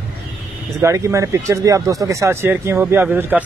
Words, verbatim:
इस गाड़ी की मैंने पिक्चर्स भी आप दोस्तों के साथ शेयर की, वो भी आप विजिट कर